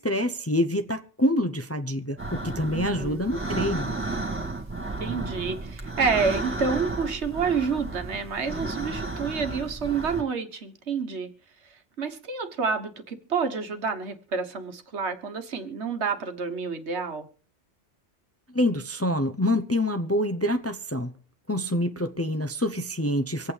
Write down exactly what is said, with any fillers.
estresse e evita acúmulo de fadiga, o que também ajuda no treino. Entendi. É, então o cochilo ajuda, né? Mas não substitui ali o sono da noite, entendi. Mas tem outro hábito que pode ajudar na recuperação muscular quando assim não dá para dormir o ideal? Além do sono, manter uma boa hidratação, consumir proteína suficiente e